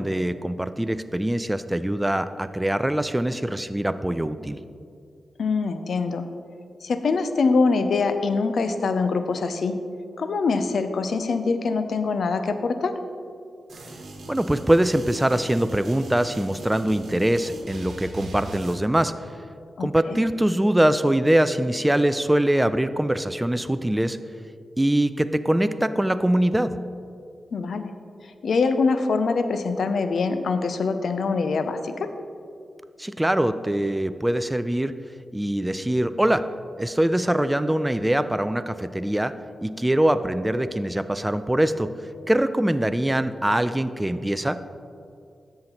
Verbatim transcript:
de compartir experiencias te ayuda a crear relaciones y recibir apoyo útil. Mm, entiendo. Si apenas tengo una idea y nunca he estado en grupos así, ¿cómo me acerco sin sentir que no tengo nada que aportar? Bueno, pues puedes empezar haciendo preguntas y mostrando interés en lo que comparten los demás. Ok. Compartir tus dudas o ideas iniciales suele abrir conversaciones útiles y que te conecta con la comunidad. Vale. ¿Y hay alguna forma de presentarme bien aunque solo tenga una idea básica? Sí, claro, te puede servir y decir, hola, estoy desarrollando una idea para una cafetería y quiero aprender de quienes ya pasaron por esto. ¿Qué recomendarían a alguien que empieza?